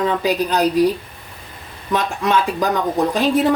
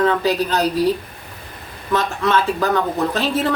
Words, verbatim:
ng peking I D, mat matik ba makukulong? Kaya hindi naman